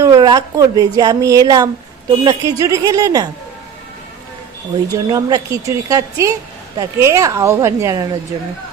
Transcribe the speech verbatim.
রাগ করবে যে আমি এলাম তোমরা খিচুড়ি খেলে না, ওই জন্য আমরা খিচুড়ি খাচ্ছি তাকে আহ্বান জানানোর জন্য।